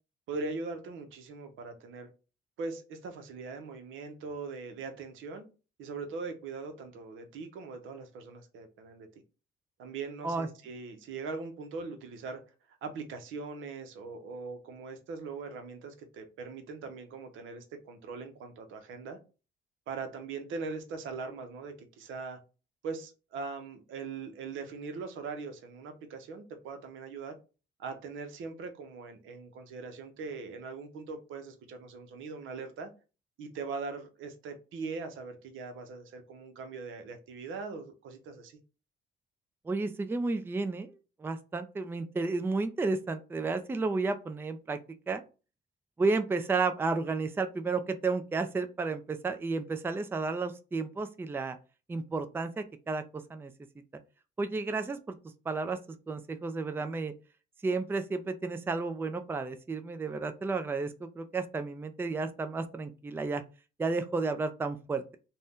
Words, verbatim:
podría ayudarte muchísimo para tener, pues, esta facilidad de movimiento, de de atención y sobre todo de cuidado tanto de ti como de todas las personas que dependen de ti. También, no sé Ay. si si llega algún punto el utilizar aplicaciones o o como estas luego herramientas que te permiten también como tener este control en cuanto a tu agenda, para también tener estas alarmas, ¿no? De que quizá, pues, am, el el definir los horarios en una aplicación te pueda también ayudar a tener siempre como en en consideración que en algún punto puedes escuchar, no sé, un sonido, una alerta, y te va a dar este pie a saber que ya vas a hacer como un cambio de de actividad o cositas así. Oye, se oye muy bien, ¿eh? Bastante, me intere es muy interesante, de verdad sí lo voy a poner en práctica. Voy a empezar a a organizar primero qué tengo que hacer para empezar y empezarles a dar los tiempos y la importancia que cada cosa necesita. Oye, gracias por tus palabras, tus consejos, de verdad me siempre, siempre tienes algo bueno para decirme, de verdad te lo agradezco, creo que hasta mi mente ya está más tranquila, ya ya dejó de hablar tan fuerte.